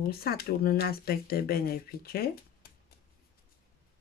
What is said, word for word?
Saturn în aspecte benefice.